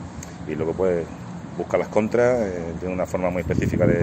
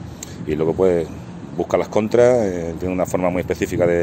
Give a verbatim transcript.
y luego pues busca las contras, eh, tiene una forma muy específica de